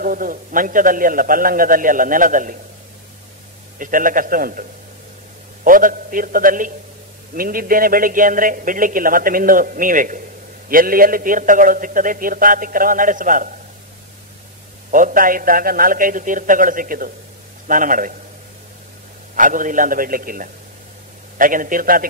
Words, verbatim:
ಮಂಚದಲ್ಲಿ ಅಲ್ಲ, ಪಲ್ಲಂಗದಲ್ಲಿ ಅಲ್ಲ, ನೆಲದಲ್ಲಿ. ಇಷ್ಟೆಲ್ಲ ಕಷ್ಟ ಉಂಟು. ಹೋದ ತೀರ್ಥದಲ್ಲಿ ಮಿಂದಿದ್ದೇನೆ ಬೆಳಿಗ್ಗೆ ಅಂದ್ರೆ ಬಿಡ್ಲಿಕ್ಕಿಲ್ಲ, ಮತ್ತೆ ಮಿಂದು ಮೀಬೇಕು. ಎಲ್ಲಿ ಎಲ್ಲಿ ತೀರ್ಥಗಳು ಸಿಗ್ತದೆ ತೀರ್ಥಾತಿಕ್ರಮ ನಡೆಸಬಾರದು. ಹೋಗ್ತಾ ಇದ್ದಾಗ ನಾಲ್ಕೈದು ತೀರ್ಥಗಳು ಸಿಕ್ಕಿತು, ಸ್ನಾನ ಮಾಡಬೇಕು. ಆಗುವುದಿಲ್ಲ ಅಂತ ಬಿಡ್ಲಿಕ್ಕಿಲ್ಲ. ಯಾಕೆಂದ್ರೆ ತೀರ್ಥಾತಿ